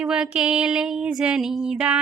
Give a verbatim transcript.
केले जनी दा